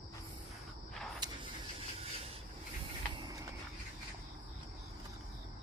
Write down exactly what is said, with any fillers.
(no speech)